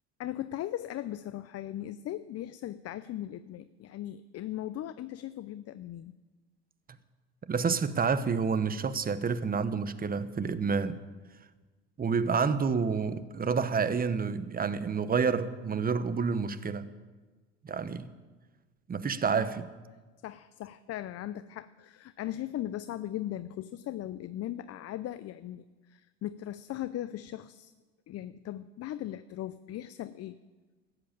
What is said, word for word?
أنا كنت عايزة أسألك بصراحة، يعني إزاي بيحصل التعافي من الإدمان؟ يعني الموضوع أنت شايفه بيبدأ منين؟ الأساس في التعافي هو إن الشخص يعترف إن عنده مشكلة في الإدمان، وبيبقى عنده إرادة حقيقية إنه يعني إنه يغير من غير قبول المشكلة. يعني مفيش تعافي. صح صح، فعلا عندك حق. أنا شايفة إن ده صعب جدا، خصوصا لو الإدمان بقى عادة يعني مترسخة كده في الشخص. يعني طب بعد الاعتراف بيحصل إيه؟